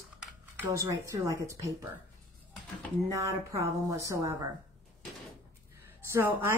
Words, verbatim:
Goes right through like it's paper. Not a problem whatsoever. So I